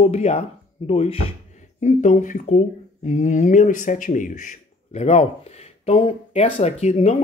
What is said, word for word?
sobre A, dois. Então, ficou menos sete meios. Legal? Então, essa aqui não